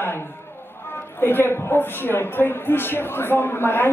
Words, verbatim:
Ik heb officieel twee t-shirts van Marijn.